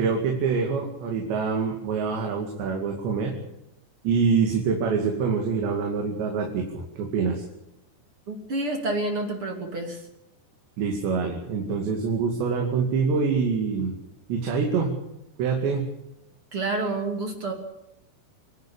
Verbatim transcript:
Creo que te dejo, ahorita voy a bajar a buscar algo de comer y si te parece podemos seguir hablando ahorita un ratico. ¿Qué opinas? Sí, está bien, no te preocupes. Listo, dale. Entonces un gusto hablar contigo y, y chaito, cuídate. Claro, un gusto.